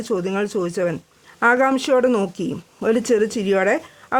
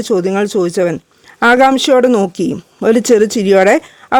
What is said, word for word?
ചോദ്യങ്ങൾ ചോദിച്ചവൻ ആകാംക്ഷയോടെ നോക്കി. ഒരു ചെറു ചിരിയോടെ